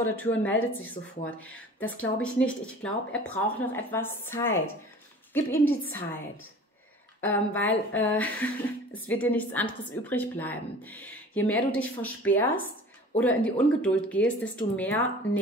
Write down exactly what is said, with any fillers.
vor der Tür und meldet sich sofort. Das glaube ich nicht. Ich glaube, er braucht noch etwas Zeit. Gib ihm die Zeit, ähm, weil äh, es wird dir nichts anderes übrig bleiben. Je mehr du dich versperrst oder in die Ungeduld gehst, desto mehr